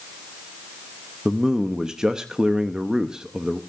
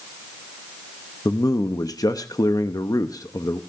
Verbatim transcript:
The moon was just clearing the roofs of the